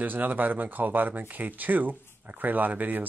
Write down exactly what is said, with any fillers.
There's another vitamin called vitamin K two. I create a lot of videos